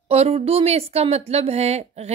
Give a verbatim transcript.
और उर्दू में इसका मतलब है